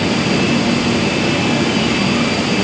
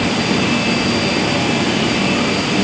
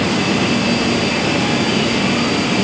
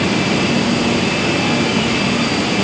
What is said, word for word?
(no speech)